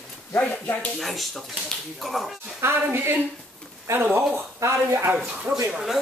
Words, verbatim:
Ja, ja, ja. Juist, dat is het. Kom maar op. Adem je in en omhoog, adem je uit. Probeer maar.